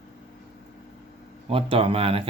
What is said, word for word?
งวดต่อมานะครับ